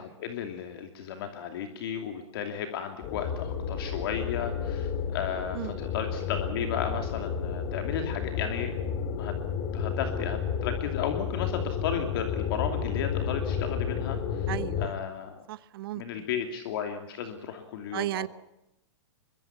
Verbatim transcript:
هتقِل ال الالتزامات عليكِ، وبالتالي هيبقى عندِك وقت أكتر شوية، آآ، إمم. فتقدري تستغلّيه بقى مثلًا تعملي الحاجا يعني هت هتاخدي هتركّزي أو ممكن مثلًا تختاري الب البرامج اللي هي تقدري تشتغلي منها أيوه، أيوه، آآ، صح من ممكن. البيت شوية، مش لازم تروحي كل آه، يوم يعني أو